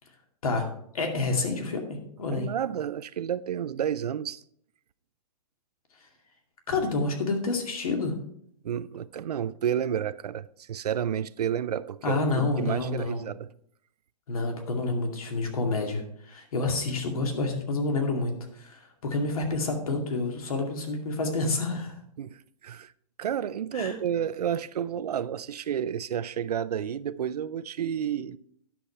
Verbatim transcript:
Tá. É, é recente o filme? Olha É aí. nada, acho que ele deve ter uns dez anos. Cara, então eu acho que eu devo ter assistido. Hum, Não, tu ia lembrar, cara. Sinceramente, tu ia lembrar, porque é um Ah, dos filmes não, que mais não, tira não. risada. Não, é porque eu não lembro muito de filme de comédia. Eu assisto, eu gosto bastante, mas eu não lembro muito. Porque não me faz pensar tanto, eu só lembro dos filmes que me faz pensar. Cara, então, é, eu acho que eu vou lá, vou assistir esse A Chegada aí, depois eu vou te,